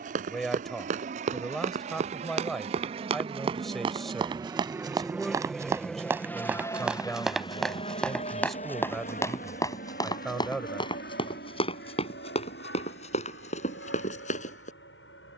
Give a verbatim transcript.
the way I talk. For the last half of my life, I've learned to say sir. It's a word we use when we come down on a boy, home from school badly beaten. I found out about it.